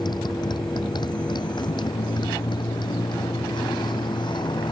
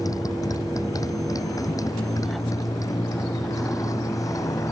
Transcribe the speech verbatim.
(no speech)